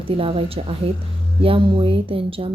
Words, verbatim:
ती लावायचे आहेत. यामुळे त्यांच्या